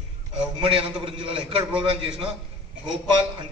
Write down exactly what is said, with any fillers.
ఉమ్మడి అనంతపురం జిల్లాలో ఎక్కడ ప్రోగ్రామ్ చేసినా గోపాల్